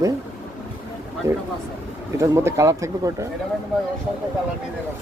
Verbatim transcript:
এটার মধ্যে কালার থাকবে কয়টা?